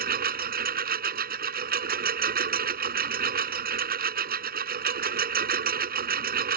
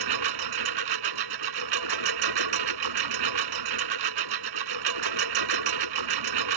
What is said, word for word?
(no speech)